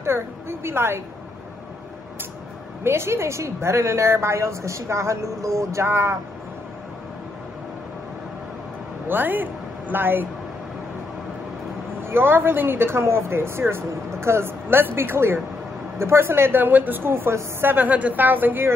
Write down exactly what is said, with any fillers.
We be like, man, she thinks she better than everybody else because she got her new little job. What? Like, y'all really need to come off there, seriously. Because let's be clear, the person that done went to school for seven hundred thousand years